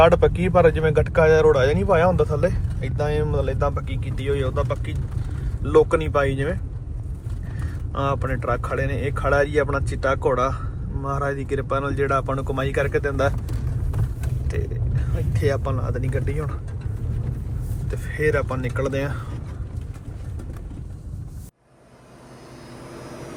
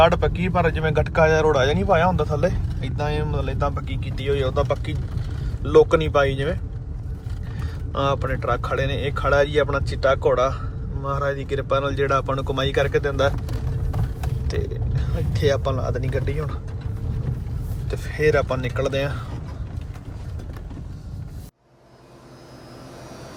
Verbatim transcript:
ਸਾਡ ਪੱਕੀ ਪਰ ਜਿਵੇਂ ਗਟਕਾ ਜਿਹਾ ਰੋੜਾ ਜਿਹਾ ਨਹੀਂ ਪਾਇਆ ਹੁੰਦਾ ਥੱਲੇ, ਇਦਾਂ ਇਹ ਮਤਲਬ ਇਦਾਂ ਪੱਕੀ ਕੀਤੀ ਹੋਈ, ਉਹਦਾ ਪੱਕੀ ਲੁੱਕ ਨਹੀਂ ਪਾਈ ਜਿਵੇਂ। ਆ ਆਪਣੇ ਟਰੱਕ ਖੜੇ ਨੇ, ਇਹ ਖੜਾ ਜੀ ਆਪਣਾ ਚਿੱਟਾ ਘੋੜਾ, ਮਹਾਰਾਜ ਦੀ ਕਿਰਪਾ ਨਾਲ ਜਿਹੜਾ ਆਪਾਂ ਨੂੰ ਕਮਾਈ ਕਰਕੇ ਦਿੰਦਾ। ਤੇ ਇੱਥੇ ਆਪਾਂ ਲਾ ਦੇਣੀ ਗੱਡੀ ਹੁਣ ਤੇ ਫਿਰ ਆਪਾਂ ਨਿਕਲਦੇ ਆ।